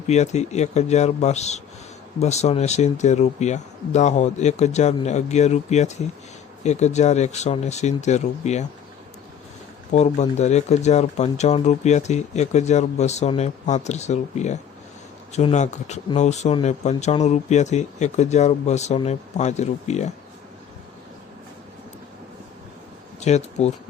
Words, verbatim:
રૂપિયાથી એક હજાર બસો ને સિત્તેર રૂપિયા, દાહોદ એક હજાર ને અગિયાર રૂપિયાથી એક હજાર એકસો ને સિત્તેર રૂપિયા, પોરબંદર એક હજાર પંચાવન રૂપિયાથી એક હજાર બસો ને પાંત્રીસ રૂપિયા, જુનાગઢ નવસો ને પંચાણું રૂપિયાથી એક હજાર બસો ને પાંચ રૂપિયા, જેતપુર